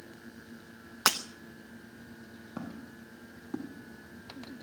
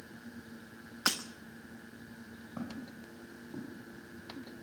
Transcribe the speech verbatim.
(no speech)